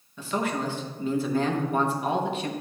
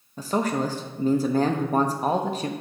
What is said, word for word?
A socialist means a man who wants all the ch-